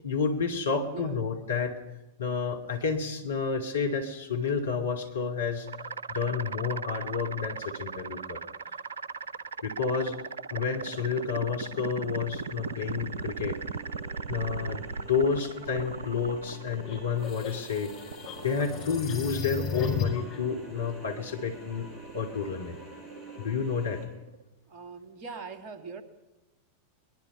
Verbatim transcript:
You would be shocked to know that uh, I can uh, say that Sunil Gavaskar has done more hard work than Sachin Tendulkar, because when Sunil Gavaskar was you know, playing cricket, uh, those time clothes and even what is say, they had to use their own money to you know, participate in a tournament. Do you know that? Um, yeah, I have heard.